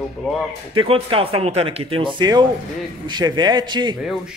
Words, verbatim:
O bloco. Tem quantos carros você tá montando aqui? Tem o, o seu, o Chevette. Meu,